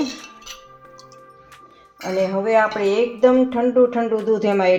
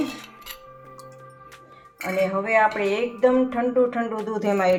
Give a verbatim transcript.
અને હવે આપણે એકદમ ઠંડુ ઠંડુ દૂધ એમાં